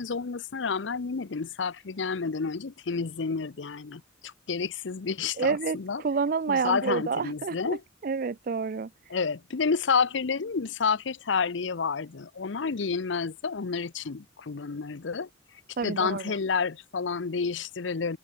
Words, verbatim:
olmasına rağmen yine de misafir gelmeden önce temizlenirdi yani. Çok gereksiz bir işti Evet, aslında. Bu kullanılmayan zaten burada. temizdi. Evet, doğru. Evet. Bir de misafirlerin misafir terliği vardı. Onlar giyilmezdi. Onlar için kullanılırdı. İşte Tabii doğru. danteller falan değiştirilirdi.